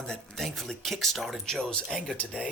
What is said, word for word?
that thankfully kick-started Joe's anger today.